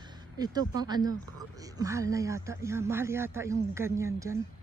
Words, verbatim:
Ito pang ano, mahal na yata. Yan, mahal yata yung ganyan dyan.